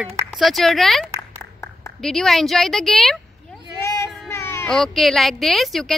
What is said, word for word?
So children, did you enjoy the game? Yes, ma'am. Okay, like this you can